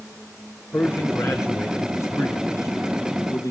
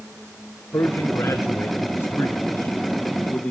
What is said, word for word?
Person graduating with degrees will be